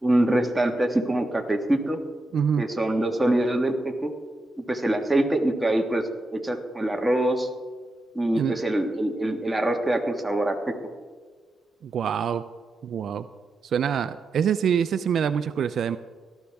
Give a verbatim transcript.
un restante así como cafecito, uh-huh. que son los sólidos del coco, y pues el aceite, y tú ahí pues echas el arroz, y uh-huh. pues el, el, el, el arroz queda con sabor a coco. Wow, wow. Suena, ese sí, ese sí me da mucha curiosidad.